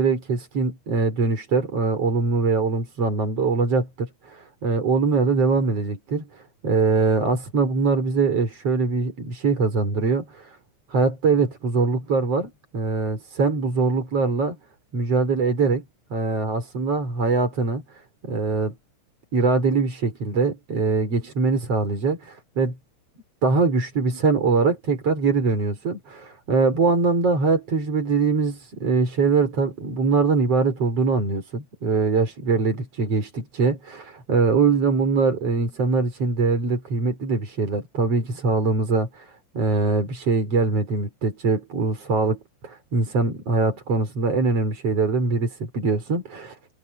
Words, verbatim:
böyle keskin e, dönüşler e, olumlu veya olumsuz anlamda olacaktır. E, olmaya da devam edecektir. E, Aslında bunlar bize e, şöyle bir, bir şey kazandırıyor. Hayatta evet bu zorluklar var. E, sen bu zorluklarla mücadele ederek e, aslında hayatını e, iradeli bir şekilde e, geçirmeni sağlayacak ve daha güçlü bir sen olarak tekrar geri dönüyorsun. Ee, bu anlamda hayat tecrübe dediğimiz e, şeyler tab- bunlardan ibaret olduğunu anlıyorsun. Ee, yaş ilerledikçe, geçtikçe. Ee, o yüzden bunlar e, insanlar için değerli, kıymetli de bir şeyler. Tabii ki sağlığımıza e, bir şey gelmediği müddetçe bu sağlık insan hayatı konusunda en önemli şeylerden birisi biliyorsun.